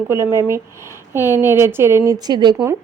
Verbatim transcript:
গুলো আমি নেড়ে চেড়ে নিচ্ছি। দেখুন